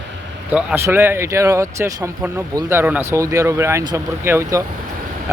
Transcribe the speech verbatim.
তো আসলে এটা হচ্ছে সম্পূর্ণ ভুল ধারণা। সৌদি আরবের আইন সম্পর্কে হয়তো